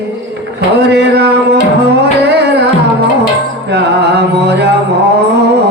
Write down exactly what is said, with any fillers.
Hare Ram Hare Ram Ram Ram